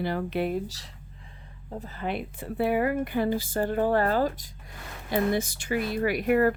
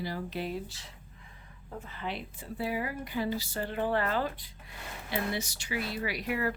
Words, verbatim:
you know, gauge of height there and kind of set it all out. And this tree right here